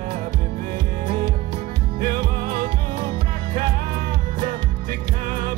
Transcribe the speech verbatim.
bebê, eu volto pra casa de cama.